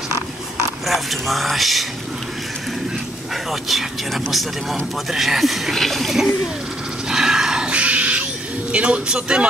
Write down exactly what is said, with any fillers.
Pravdu máš. Pojď, ať tě naposledy mohu podržet. Inu, co ty máš?